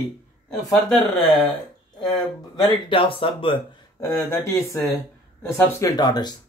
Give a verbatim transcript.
uh, further uh, uh, variety of sub uh, that is uh, subsequent orders.